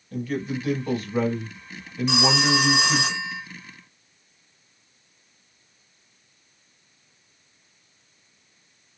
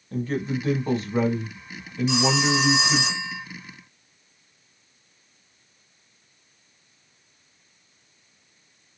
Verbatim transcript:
and get the dimples ready and wonder we could...